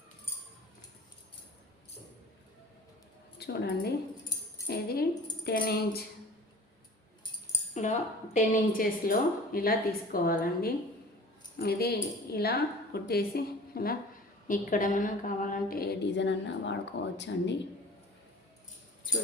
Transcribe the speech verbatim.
చూడండి, ఇది ten ఇంచ్లో ten ఇంచెస్లో ఇలా తీసుకోవాలండి. ఇది ఇలా కుట్టేసి ఇలా ఇక్కడ ఏమైనా కావాలంటే ఏ డిజైన్ అన్నా వాడుకోవచ్చు అండి.